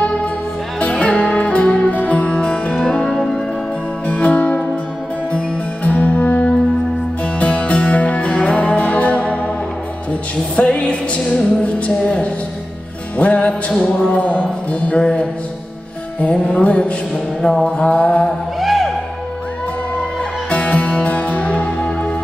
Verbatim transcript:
Put your faith to the test when I tore off the dress in Richmond on high.